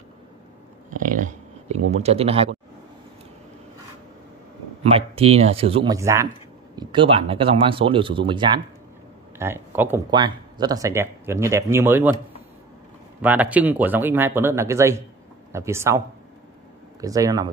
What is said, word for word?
Đây này, đỉnh nguồn bốn chân tức là hai con. Mạch thì là sử dụng mạch dán. Cơ bản là các dòng mang số đều sử dụng mạch dán. Đấy, có cổng quai rất là sạch đẹp, gần như đẹp như mới luôn. Và đặc trưng của dòng ích hai Plus là cái dây ở phía sau. Cái dây nó nằm ở